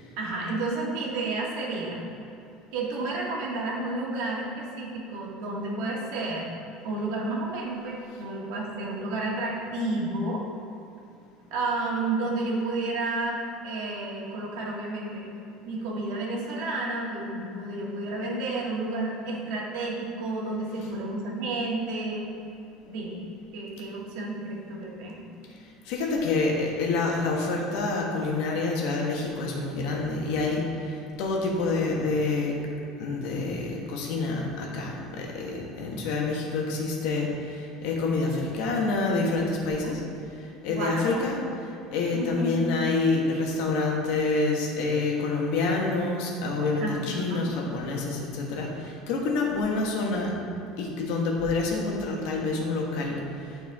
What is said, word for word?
Ajá, entonces mi idea sería que tú me recomendaras un lugar específico donde puede ser, o un lugar más o menos, pues, no puede ser un lugar atractivo, um, donde yo pudiera eh, colocar obviamente mi comida venezolana, donde yo pudiera vender, un lugar estratégico donde circule mucha gente. Dime, ¿qué, qué opción crees tú que tengo? Fíjate que la, la oferta culinaria en Ciudad de México es muy grande y hay todo tipo de, de, de cocina acá. Eh, en Ciudad de México existe eh, comida africana de diferentes países eh, wow. de África. Eh, también hay restaurantes eh, colombianos, obviamente chinos, japoneses, etcétera. Creo que una buena zona y donde podrías encontrar tal vez un local